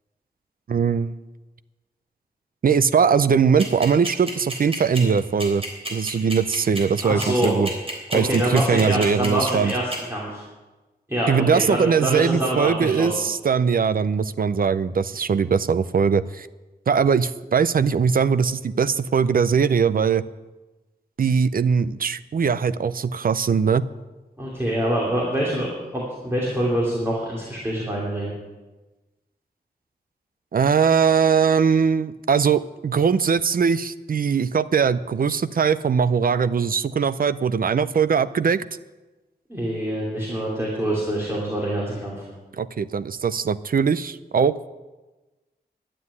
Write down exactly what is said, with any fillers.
Mhm. Nee, es war, also der Moment, wo Amelie stirbt, ist auf jeden Fall Ende der Folge. Das ist so die letzte Szene, das Ach weiß ich noch sehr gut. so, Weil ich okay, den dann war es der Cliffhanger so erste, dann war ehrenlos es der fand. erste Kampf. Ja, Wenn okay, das noch in dann, dann ist derselben es aber Folge abgeschlossen. ist, dann ja, dann muss man sagen, das ist schon die bessere Folge. Aber ich weiß halt nicht, ob ich sagen würde, das ist die beste Folge der Serie, weil die in Shibuya halt auch so krass sind, ne? Okay, aber welche, ob, welche Folge würdest du noch ins Gespräch reinbringen? Ähm, also grundsätzlich die, ich glaube, der größte Teil vom Mahoraga versus. Sukuna Fight wurde in einer Folge abgedeckt. Eh, Nicht nur der größte, ich glaube, es war der ganze Kampf. Okay, dann ist das natürlich auch